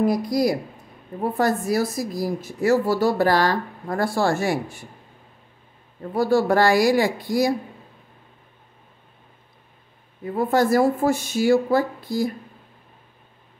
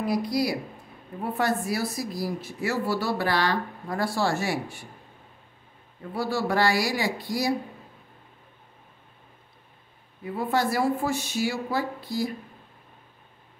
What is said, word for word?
Aqui, eu vou fazer o seguinte, eu vou dobrar, olha só, gente, eu vou dobrar ele aqui e vou fazer um fuxico aqui,